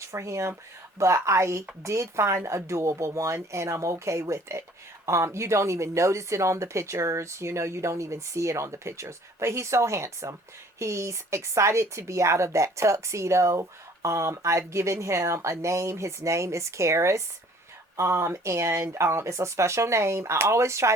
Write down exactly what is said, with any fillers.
for him, but I did find a doable one, and I'm okay with it. Um, you don't even notice it on the pictures. You know, you don't even see it on the pictures. But he's so handsome. He's excited to be out of that tuxedo. Um, I've given him a name. His name is Karis. Um, and um, it's a special name. I always try